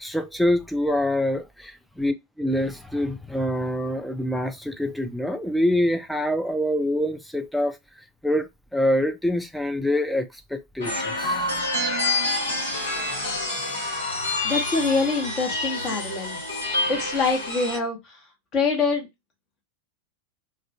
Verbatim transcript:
structure to our we less the, uh, domesticated. No, we have our own set of rut- uh, routines and the expectations. That's a really interesting parallel. It's like we have traded